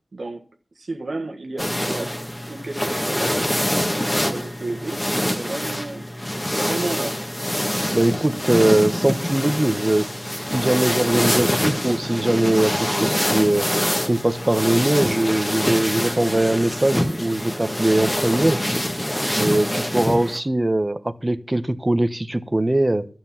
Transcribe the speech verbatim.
Donc, si vraiment il y a une question, bah écoute, euh, sans que tu me le dises, euh, si jamais j'organise un truc ou si jamais il y a quelque chose qui, euh, qui me passe par les mains, je, je vais, je vais t'envoyer un message ou je vais t'appeler en premier. Euh, tu pourras aussi euh, appeler quelques collègues si tu connais. euh,